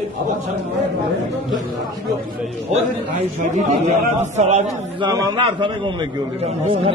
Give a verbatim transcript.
Zamanlar tabii komple gördüm.